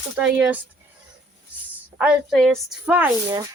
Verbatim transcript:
tutaj jest, ale to jest fajne.